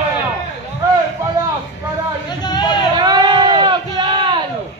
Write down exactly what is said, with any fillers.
Ei, palhaço, caralho!